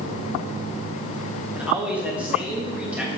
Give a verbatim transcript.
And always that same pretext.